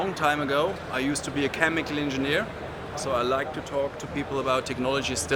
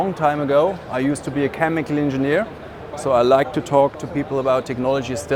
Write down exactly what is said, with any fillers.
A long time ago, I used to be a chemical engineer, so I like to talk to people about technology still.